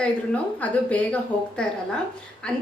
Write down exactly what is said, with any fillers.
ಇದ್ರೂ ಅದು ಬೇಗ ಹೋಗ್ತಾ ಇರಲ್ಲ.